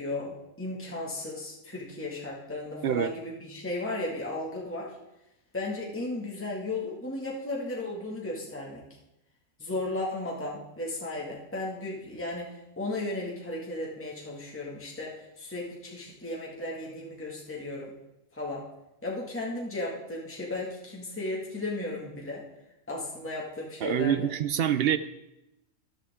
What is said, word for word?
imkansız Türkiye şartlarında falan Evet. gibi bir şey var ya, bir algı var. Bence en güzel yolu bunu yapılabilir olduğunu göstermek. Zorlanmadan vesaire. Ben gö- yani ona yönelik hareket etmeye çalışıyorum. İşte sürekli çeşitli yemekler yediğimi gösteriyorum falan. Ya bu kendimce yaptığım bir şey. Belki kimseyi etkilemiyorum bile aslında yaptığım Ya öyle şeylerle. düşünsen bile